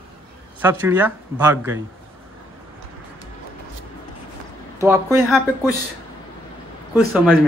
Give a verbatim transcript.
सब चिड़िया भाग गई। तो आपको यहाँ पे कुछ कुछ समझ में